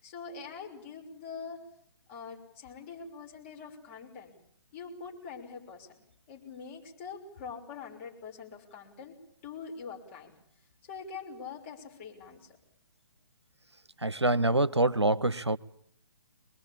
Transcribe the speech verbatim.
So A I give the uh, seventy-five percentage of content. You put twenty-five percent. It makes the proper one hundred percent of content to your client. So you can work as a freelancer. Actually, I never thought local shop